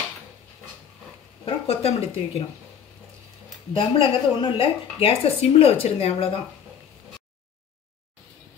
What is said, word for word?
அப்புறம் கொத்தமல்லி தூவிக்கணும். தம்மில்ங்கிறது ஒன்றும் இல்லை, கேஸை சிம்மில் வச்சுருந்தேன், அவ்வளோதான்.